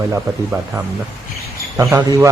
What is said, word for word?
เวลาปฏิบัติธรรมนะทั้งๆที่ว่า